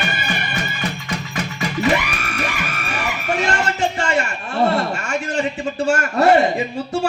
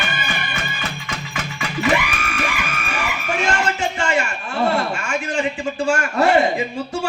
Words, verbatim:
அப்படியாவட்ட தாயார் ஆதிவரா சக்தி மட்டுமா என் முத்துமா